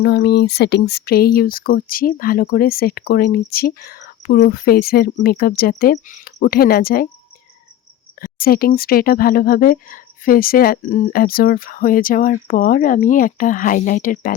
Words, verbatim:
আমি setting spray use করছি, ভালো করে সেট করে নিচ্ছি পুরো ফেসের মেকআপ যাতে উঠে না যায়। সেটিং স্প্রেটা ভালোভাবে ফেসে অ্যাবজর্ব হয়ে যাওয়ার পর আমি একটা হাইলাইটের প্যালেট